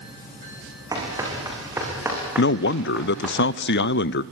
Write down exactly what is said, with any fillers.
No wonder that the South Sea Islander